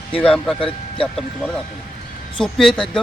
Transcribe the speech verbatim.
हे व्यायाम प्रकारे ते आता मी तुम्हाला दाखवले. सोपे आहेत एकदम.